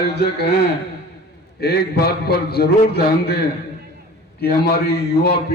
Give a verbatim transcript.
आयोजक हैं, एक बात पर जरूर ध्यान दें कि हमारी युवा